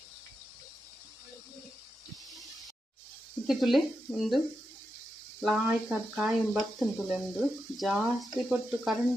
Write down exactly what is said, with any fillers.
ಇತ್ತೆ ತುಲೆ ಒಂದು ಲಾಯ್ಕ ಕಾಯಿ ಒಂದು ಬತ್ತುಂಡು ತುಲೆ ಒಂದು ಜಾಸ್ತಿ ಪೊಟ್ಟು ಕರೆಂಟ್